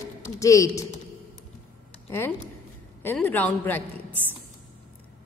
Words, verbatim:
date and in round brackets.